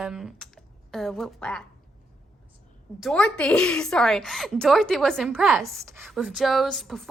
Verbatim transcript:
um, uh, what, what? Dorothy, sorry, Dorothy was impressed with Joe's performance.